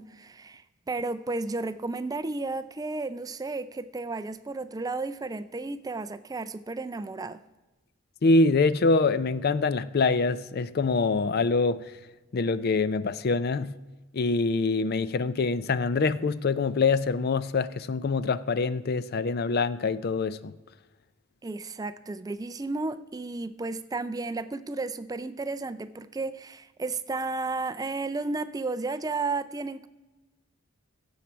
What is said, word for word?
Pero pues yo recomendaría que, no sé, que te vayas por otro lado diferente y te vas a quedar súper enamorado. Sí, de hecho me encantan las playas, es como algo de lo que me apasiona. Y me dijeron que en San Andrés justo hay como playas hermosas que son como transparentes, arena blanca y todo eso. Exacto, es bellísimo y pues también la cultura es súper interesante porque está, eh, los nativos de allá tienen